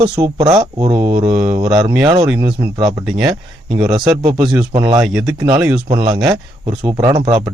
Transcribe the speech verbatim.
சூப்பராக ஒரு ஒரு ஒரு அருமையான ஒரு இன்வெஸ்ட்மெண்ட் ப்ராப்பர்ட்டிங்க. நீங்கள் ஒரு ரெசார்ட் பர்பஸ் யூஸ் பண்ணலாம், எதுக்குனாலும் யூஸ் பண்ணலாங்க. ஒரு சூப்பரான ப்ராப்பர்ட்டி.